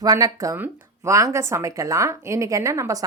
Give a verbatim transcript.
வணக்கம், வாங்க சமைக்கலாம். இன்றைக்கி என்ன நம்ம